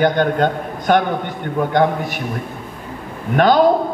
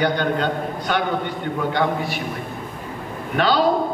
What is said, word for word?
Sarot is the Bagam which you now